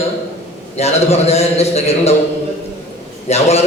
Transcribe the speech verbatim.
ഞാനത് പറഞ്ഞാൽ എന്നെ ഇഷ്ടക്കേടുണ്ടാവും. ഞാൻ വളരെ